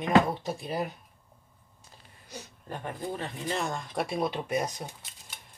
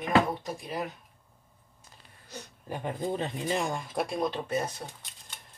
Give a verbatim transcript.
A mí no me gusta tirar las verduras ni nada. Acá tengo otro pedazo